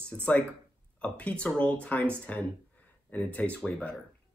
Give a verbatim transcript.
It's like a pizza roll times ten, and it tastes way better.